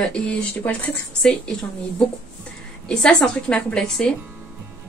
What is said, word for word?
Et j'ai des poils très très foncés et j'en ai beaucoup. Et ça c'est un truc qui m'a complexé.